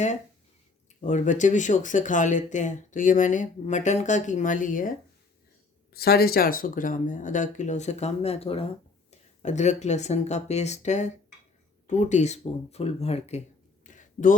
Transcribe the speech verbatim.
है और बच्चे भी शौक़ से खा लेते हैं। तो ये मैंने मटन का कीमा लिया है, साढ़े चार सौ ग्राम है, आधा किलो से कम है थोड़ा। अदरक लहसुन का पेस्ट है टू टीस्पून फुल भर के। दो